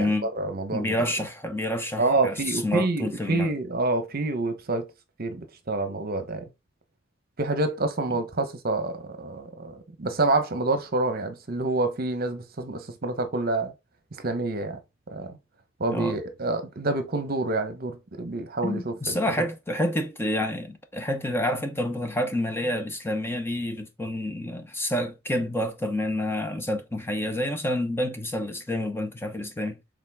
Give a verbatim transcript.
مم. بره الموضوع ده. بيرشح بيرشح اه في استثمارات طول وفي المدى. في اه في ويب سايتس كتير بتشتغل على الموضوع ده يعني. في حاجات اصلا متخصصه، آه، بس انا ما اعرفش، ما ادورش وراهم يعني، بس اللي هو في ناس بتستثمر استثماراتها كلها اسلاميه يعني. ف- هو بي اه آه، ده بيكون دور يعني، دور بيحاول يشوف الصراحة الحاجات. حتة حتة يعني حتة عارف انت ربط الحالات المالية الإسلامية دي بتكون حاسسها كذبة أكتر من إنها مثلا تكون حقيقة، زي مثلا بنك مثلا الإسلامي وبنك مش عارف الإسلامي.